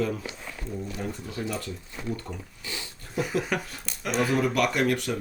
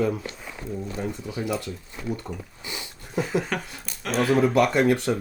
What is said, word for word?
Granicy trochę inaczej, łódką. Razem rybaka i mnie przebił.